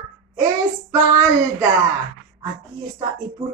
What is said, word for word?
espalda. Aquí está. ¿Y por